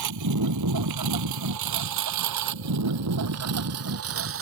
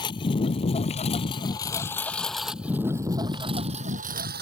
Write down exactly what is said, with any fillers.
(no speech)